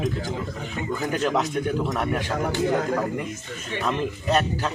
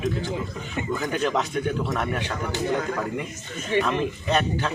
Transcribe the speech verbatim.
ওখান থেকে বাঁচতে যাই তখন আমি আর সাঁতার যেতে পারিনি। আমি এক